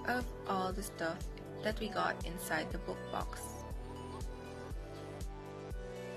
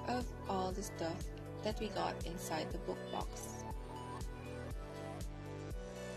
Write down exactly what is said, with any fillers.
of all the stuff that we got inside the book box.